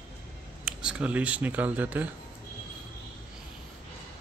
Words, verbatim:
इसका लीस्ट निकाल देते।